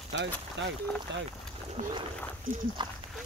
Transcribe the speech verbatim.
Từ từ từ